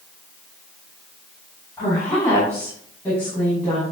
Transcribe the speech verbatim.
"Perhaps," exclaimed Don